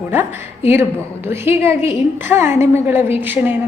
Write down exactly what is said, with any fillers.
ಕೂಡ ಇರಬಹುದು. ಹೀಗಾಗಿ ಇಂಥ ಆ್ಯನಿಮೆಗಳ ವೀಕ್ಷಣೆಯನ್ನು